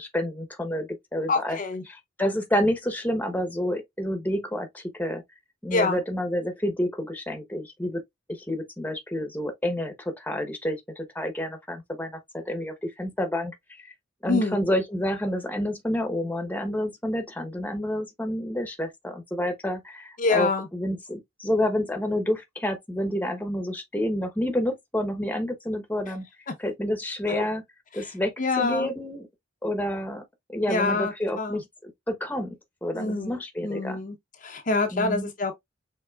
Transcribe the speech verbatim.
Spendentonne gibt's ja überall. Okay. Das ist dann nicht so schlimm, aber so so Dekoartikel. Mir Ja. wird immer sehr, sehr viel Deko geschenkt. Ich liebe ich liebe zum Beispiel so Engel total. Die stelle ich mir total gerne, vor allem zur Weihnachtszeit irgendwie auf die Fensterbank. Und von Mhm. solchen Sachen, das eine ist von der Oma und der andere ist von der Tante und der andere ist von der Schwester und so weiter. Auch Ja. wenn's sogar wenn's einfach nur Duftkerzen sind, die da einfach nur so stehen, noch nie benutzt wurden, noch nie angezündet wurden, dann fällt mir das schwer, das Ja. wegzugeben oder ja, wenn man Ja, dafür auch klar. nichts bekommt, so, dann ist es noch Mhm, schwieriger. mhm. Ja klar, das Mhm. ist ja